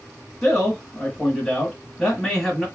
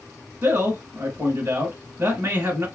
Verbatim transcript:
Still, I pointed out, that may have not